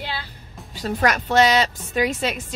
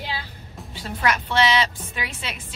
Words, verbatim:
Yeah. Some front flips, three sixty.